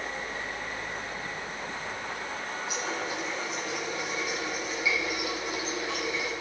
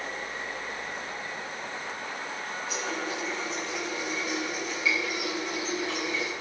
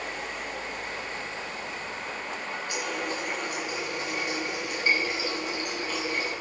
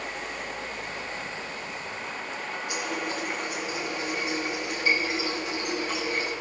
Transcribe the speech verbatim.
(no speech)